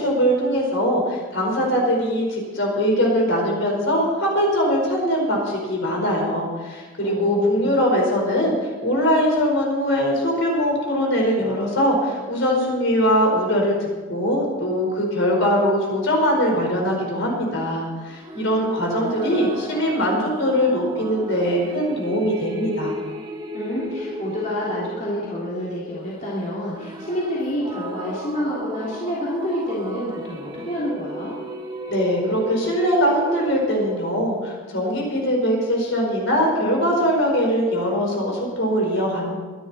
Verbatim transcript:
워크숍을 통해서 당사자들이 직접 의견을 나누면서 합의점을 찾는 방식이 많아요. 그리고 북유럽에서는 온라인 설문 후에 소규모 토론회를 열어서 우선순위와 우려를 듣고 또 그 결과로 조정안을 마련하기도 합니다. 이런 과정들이 시민 만족도를 높이는 데 큰 도움이 됩니다. 음, 모두가 만족하는 결론을 내기 어렵다면 시민들이 결과에 실망하거나 신뢰가 흔들릴 때는 보통 어떻게 하는 거야? 네, 그렇게 신뢰가 흔들릴 때는요, 정기 피드백 세션이나 결과 설명회를 열어서 소통을 이어갑니다.